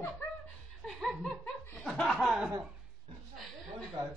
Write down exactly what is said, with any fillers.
Mooi kijk.